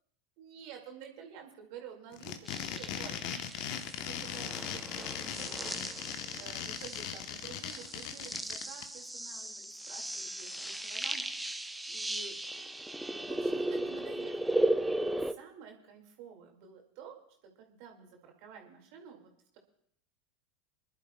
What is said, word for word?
Нет, он на итальянском говорил, на английском вообще ноль. Мы когда, э, выходили там на круги, выходили на заправки, останавливались, спрашивали, где это мама. И самое кайфовое было то, что когда мы запарковали машину, вот в то-